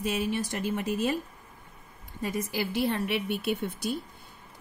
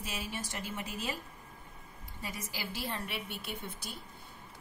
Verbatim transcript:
there in your study material, that is F D one hundred, B K fifty.